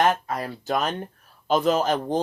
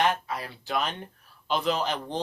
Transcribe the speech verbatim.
that, I am done. Although I will